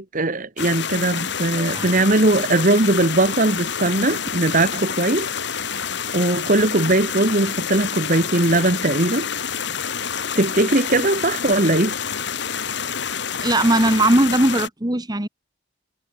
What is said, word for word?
آه، يعني كده ب- بنعمله الرز بالبصل بالسمنة، ندعكه كويس، وكل كوباية رز بنحط لها كوبايتين لبن تقريبا. تفتكري كده صح ولا ايه؟ لا، ما انا المعمر ده ما جربتهوش يعني.